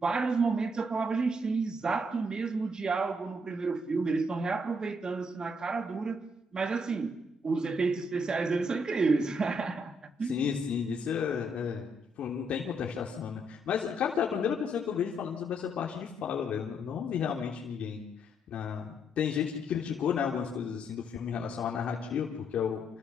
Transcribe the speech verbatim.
vários momentos eu falava, gente, tem exato mesmo diálogo no primeiro filme, eles estão reaproveitando assim na cara dura, mas assim, os efeitos especiais deles são incríveis. Sim, sim, isso é, é, tipo, não tem contestação, né? Mas, cara, é a primeira pessoa que eu vejo falando sobre essa parte de fala, velho, não, não vi realmente ninguém. Na... Tem gente que criticou, né, algumas coisas assim do filme em relação à narrativa, porque o,